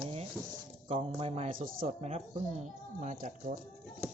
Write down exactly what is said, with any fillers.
นี้กล่องใหม่ๆสดๆนะครับเพิ่งมาจัดรถ